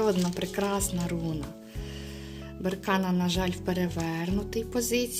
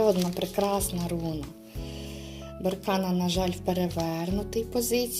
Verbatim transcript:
Одна прекрасна руна. Беркана, на жаль, в перевернутій позиції.